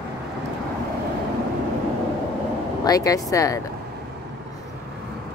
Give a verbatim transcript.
Like I said,